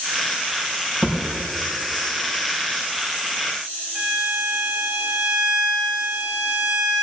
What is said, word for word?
(no speech)